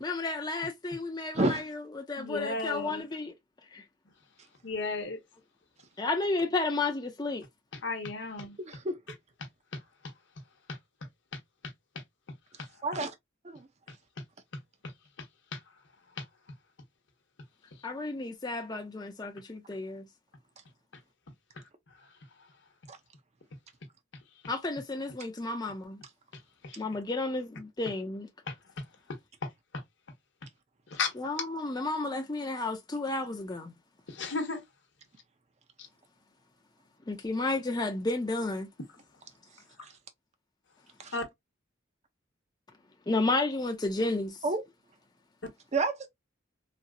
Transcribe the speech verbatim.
Remember that last thing we made right here with that boy yes. that Kel wanna be? Yes. I know you ain't patting Monty to sleep. I am. I really need sad block joints so I can treat their ass. I'm finna send this link to my mama. Mama, get on this thing. Well, my mama left me in the house two hours ago. And Kimaja had been done. Uh, no, Maja went to Jenny's. Oh. Yeah, I just